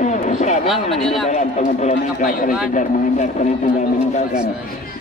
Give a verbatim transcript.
Sekarang dalam pengumpulan angka mengejar mengejar tinggal meninggalkan